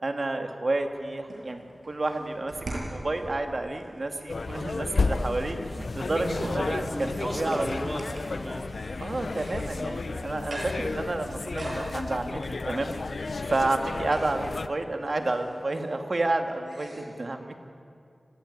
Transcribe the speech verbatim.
أنا، إخواتي، يعني كل واحد بيبقى ماسك الموبايل قاعد عليه ناسي كل الناس اللي حواليه، لدرجة إن أنا كان في عربيات آه تمامًا يعني أنا أنا فاكر إن أنا لمّا كنا بنبقى قاعدة على النت تمام، فعمتي قاعدة على الموبايل، أنا قاعد على الموبايل، أخويا قاعد على الموبايل ابن عمي.